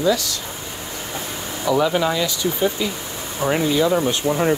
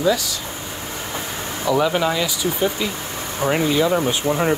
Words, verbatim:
This eleven I S two fifty or any of the other, almost one hundred